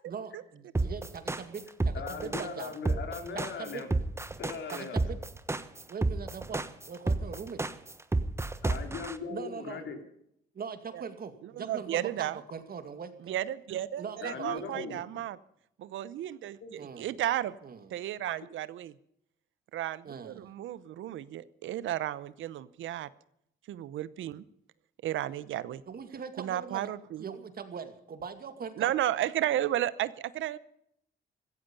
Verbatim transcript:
No, sige, sakit-sabit, sakit-sabit aja. Sakit-sabit, sakit-sabit. Wait, wait, wait, wait, wait, wait, roommate. No, no, no. No, chắc quên cô. Chắc quên cô, chắc quên cô, don't wait. Biar dah, biar dah. Saya kau dah mak. Because he ente, itu Arab. Saya ran jual ran remove roommate je. Era ran je nom piat. Cuba helping. Era ni jual. Kenapa harus? Yang macam well. Kau baju quên. No, no. Akhirnya, akhirnya.